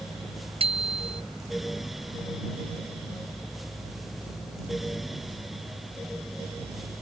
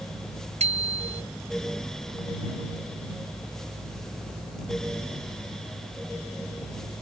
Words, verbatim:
(no speech)